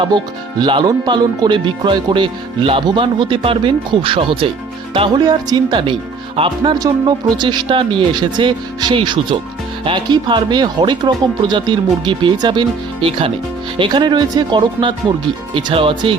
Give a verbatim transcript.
শাবক লালন পালন করে বিক্রয় করে লাভবান হতে পারবেন খুব সহজেই। তাহলে আর চিন্তা নেই, আপনার জন্য প্রচেষ্টা নিয়ে এসেছে সেই সুযোগ। একই ফার্মে হরেক রকম প্রজাতির মুরগি পেয়ে যাবেন এখানে। এখানে রয়েছে করকনাথ মুরগি, এছাড়াও আছে